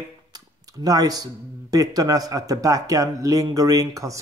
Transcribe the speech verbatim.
nice bitterness at the back end, lingering, consistent.